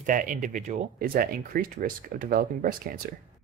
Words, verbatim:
that individual is at increased risk of developing breast cancer.